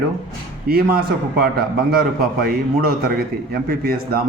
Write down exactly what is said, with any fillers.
ఈ మాసపు పాట బంగారు పాపాయి మూడవ తరగతి ఎంపీపీఎస్ దామ